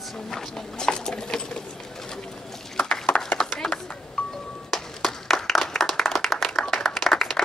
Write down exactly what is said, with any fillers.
So much like that.